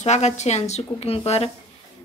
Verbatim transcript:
સ્વાગત છે અંશુ કુકિંગ પર।